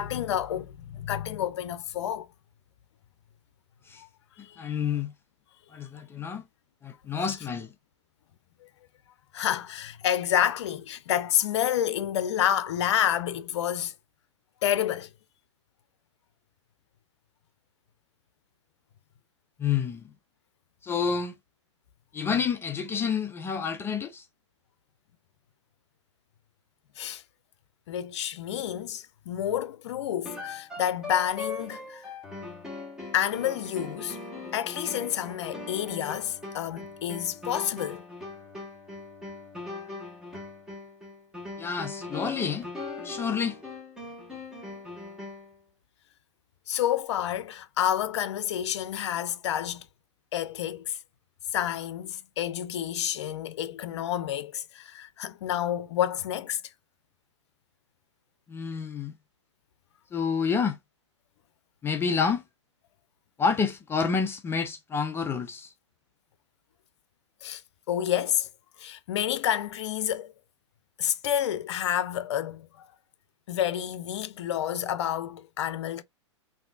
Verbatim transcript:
cutting, a op- cutting open a fog. And what is that, you know? That no smell. Ha, exactly. That smell in the la- lab, it was terrible. Hmm. So, even in education, we have alternatives? Which means more proof that banning animal use, at least in some areas, um, is possible. Yeah, slowly, but surely. So far, our conversation has touched ethics, science, education, economics. Now, what's next? Hmm. So, yeah, maybe law. What if governments made stronger rules? Oh, yes. Many countries still have uh, very weak laws about animal